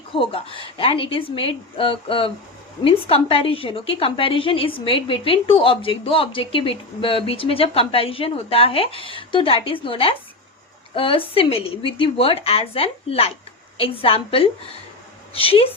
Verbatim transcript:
होगा and it is made means comparison. Okay, comparison is made between two object. दो object के बीच में जब कंपैरिजन होता है तो that is known as simile with the word as and like. Example, she